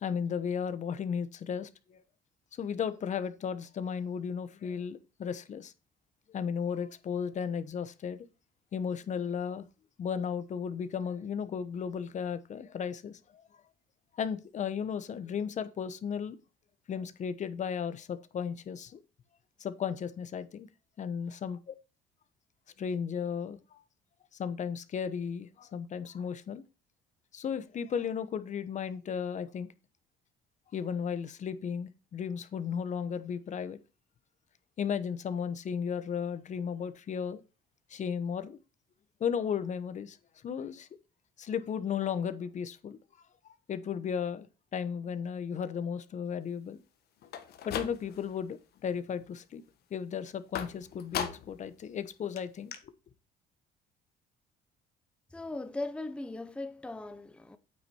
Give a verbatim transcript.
I mean, the way our body needs rest. So without private thoughts, the mind would, you know, feel restless. I mean, overexposed and exhausted. Emotional uh, burnout would become a, you know, go- global ca- cri- crisis. And uh, you know, so dreams are personal films created by our subconscious subconsciousness, I think. And some strange, uh, sometimes scary, sometimes emotional. So if people, you know, could read mind, uh, I think even while sleeping, dreams would no longer be private. Imagine someone seeing your uh, dream about fear, shame, or you know old memories. So s- sleep would no longer be peaceful. It would be a time when uh, you are the most valuable. But you know people would terrified to sleep if their subconscious could be exposed. I think exposed. I think. So there will be effect on